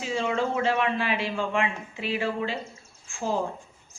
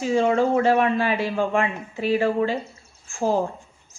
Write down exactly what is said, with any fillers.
സീറോയുടെ കൂടെ one add ചെയ്യുമ്പോൾ one, ത്രീയുടെ കൂടെ ഫോർ,